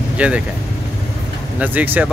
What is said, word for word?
ये देखें नज़दीक से